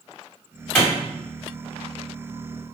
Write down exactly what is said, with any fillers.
(no speech)